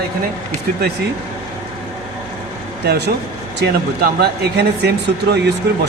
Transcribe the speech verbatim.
এখানে স্পিড পাইছি তেরোশো ছিয়ানব্বই। তো আমরা এখানে সেম সূত্র ইউজ করে